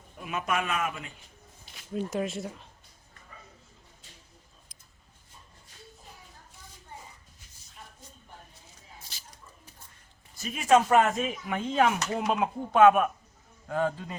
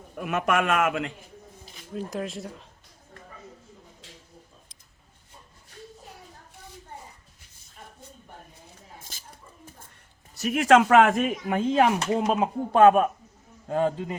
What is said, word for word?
ꯃꯄꯥꯟ ꯂꯥꯛꯑꯕꯅꯦ ꯋꯤꯟꯇꯔꯁꯤꯗ ꯁꯤꯒꯤ ꯆꯝꯄ꯭ꯔꯥꯁꯤ ꯃꯍꯤ ꯌꯥꯝ ꯍꯣꯝꯕ ꯃꯀꯨ ꯄꯥꯕ ꯑꯗꯨꯅꯤ